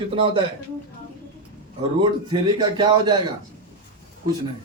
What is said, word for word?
कितना होता है? रूट थ्री का क्या हो जाएगा? कुछ नहीं।